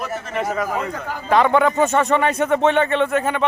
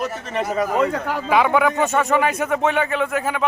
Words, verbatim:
তারপরে প্রশাসন আইসে যে বইলা গেল যে এখানে